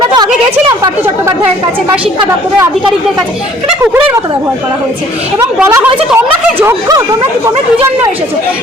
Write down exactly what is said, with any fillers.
তো আগে গিয়েছিলাম পার্থ চট্টোপাধ্যায়ের কাছে বা শিক্ষা দপ্তরের আধিকারিকদের কাছে, সেটা কুকুরের মতো ব্যবহার করা হয়েছে এবং বলা হয়েছে তোমরা কি যোগ্য, তোমরা কি তোমরা কি জন্য এসেছো।